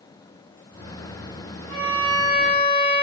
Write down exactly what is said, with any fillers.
(no speech)